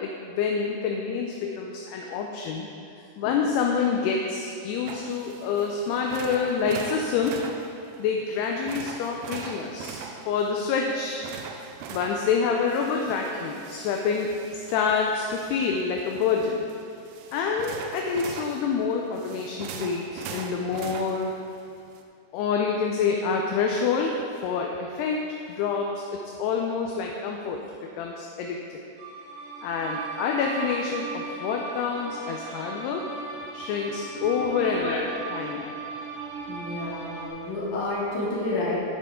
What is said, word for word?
when convenience becomes an option, once someone gets used to a smarter light system, they gradually stop treating us for the switch. Once they have a robot vacuum, sweeping starts to feel like a burden. And I think so, the more automation creeps and the more, or you can say, our threshold for effect drops. It's almost like comfort becomes addictive. And our definition of what counts as hard work shrinks over and over time. Yeah, you are totally right.